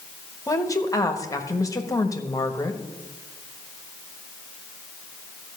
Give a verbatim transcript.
Why don't you ask after Mister Thornton, Margaret?